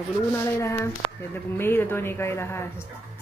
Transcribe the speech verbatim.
Luna ei lähe, et nagu meile Toniga ei lähe, sest